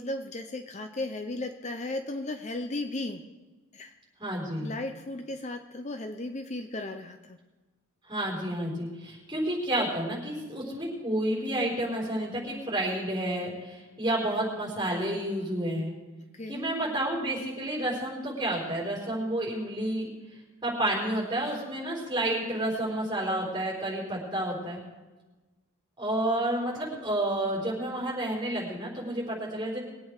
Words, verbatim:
मतलब जैसे खा के हेवी लगता है तो मतलब हेल्दी भी, हाँ जी। लाइट फूड के साथ वो हेल्दी भी फ़ील करा रहा था। हाँ जी, हाँ जी। क्योंकि क्या होता है ना कि स उसमें कोई भी आइटम ऐसा नहीं था कि फ्राइड है या बहुत मसाले यूज़ हुए हैं। ओके, कि मैं बताऊँ बेसिकली रसम तो क्या होता है, रसम वो इमली का पानी होता है, उसमें ना स्लाइट रसम मसाला होता है, करी पत्ता होता है। और मतलब अ, जब मैं वहाँ रहने लगी ना तो मुझे पता चला जब